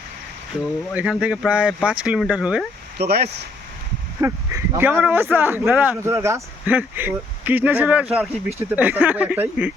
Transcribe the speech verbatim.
তো এখান থেকে প্রায় পাঁচ কিলোমিটার হবে। তো গাইস কেমন অবস্থা দাদা? কৃষ্ণচূড়ার গাছ কৃষ্ণচূড়ার আর কি বৃষ্টিতে একটাই